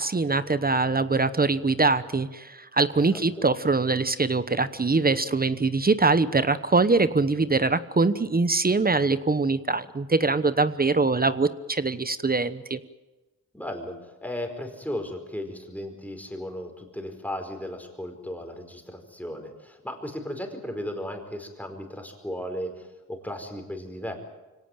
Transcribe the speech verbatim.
Sì, nate da laboratori guidati. Alcuni kit offrono delle schede operative e strumenti digitali per raccogliere e condividere racconti insieme alle comunità, integrando davvero la voce degli studenti. Bello. È prezioso che gli studenti seguano tutte le fasi dall'ascolto alla registrazione, ma questi progetti prevedono anche scambi tra scuole o classi di paesi diversi?